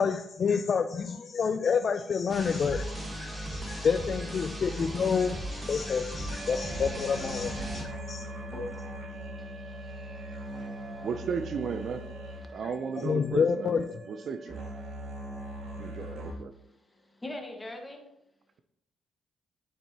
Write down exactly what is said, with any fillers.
He ain't talk. You know, everybody still learning, but that thing to fifty goals. Okay, that's that's what I'm on. What state you in, man? I don't want to know the prison. What state you in? New Jersey. You in New Jersey?